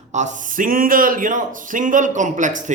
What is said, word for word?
a single, you know, single complex thing.